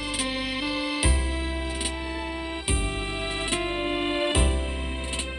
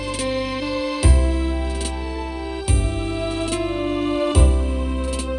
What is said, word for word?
(no speech)